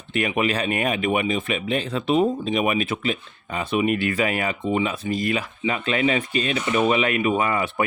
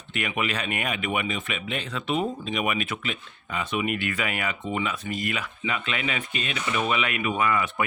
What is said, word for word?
Seperti yang kau lihat ni, ada warna flat black satu dengan warna coklat. Ha, so ni design yang aku nak sendirilah. Nak kelainan sikit eh daripada orang lain tu. Ha, supaya